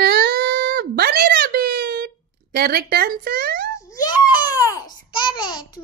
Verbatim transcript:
Bunny rabbit. Correct answer? Yes, correct.